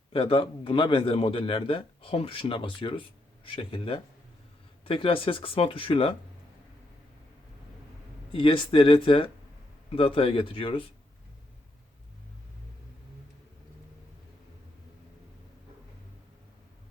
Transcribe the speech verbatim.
ya da buna benzer modellerde Home tuşuna basıyoruz. Şu şekilde. Tekrar ses kısma tuşuyla Yes D R T dataya getiriyoruz.